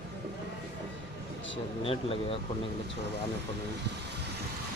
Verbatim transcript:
Net लगेगा खोलने के लिए, छोड़ बाद में खोलेंगे।